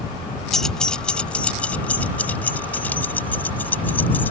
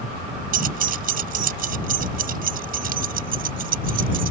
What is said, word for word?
(no speech)